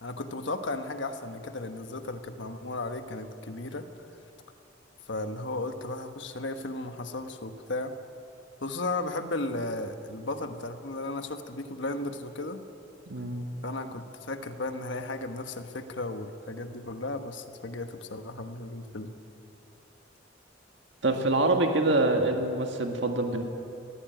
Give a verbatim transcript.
انا كنت متوقع ان حاجه احسن من كده، لان الزيطه اللي كانت معمول عليه كانت كبيره. فاللي هو قلت بقى هخش الاقي فيلم محصلش وبتاع. خصوصا انا بحب ال- البطل بتاع الفيلم ده، لأن انا شفت بيكي بلايندرز وكده. مم. فانا كنت فاكر بقى ان هلاقي حاجه بنفس الفكره والحاجات دي كلها، بس اتفاجأت بصراحه من الفيلم. طب في العربي كده، إيه الممثل المفضل منه؟